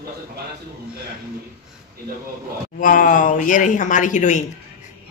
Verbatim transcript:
Wow, ये रही हमारी हीरोइन।